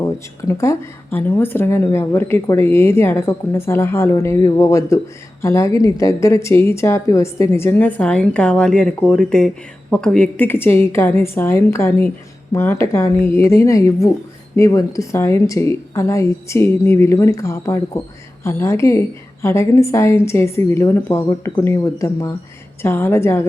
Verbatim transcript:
కనుక అనవసరంగా నువ్వు ఎవరికి కూడా ఏది అడగకుండా సలహాలు అనేవి ఇవ్వవద్దు. అలాగే నీ దగ్గర చేయి చాపి వస్తే నిజంగా సాయం కావాలి అని కోరితే ఒక వ్యక్తికి చేయి కానీ సాయం కానీ మాట కానీ ఏదైనా ఇవ్వు, నీ వంతు సాయం చెయ్యి. అలా ఇచ్చి నీ విలువని కాపాడుకో. అలాగే అడగని సాయం చేసి విలువను పోగొట్టుకుని వద్దమ్మా. చాలా జాగ్రత్త